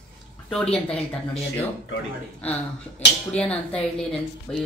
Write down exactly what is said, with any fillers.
ಟೋಡಿ ಅಂತ ಹೇಳ್ತಾರೆ ನೋಡಿ, ಅದು ಕುಡಿಯೋಣ ಅಂತ ಹೇಳಿ ನೆನ್ಪು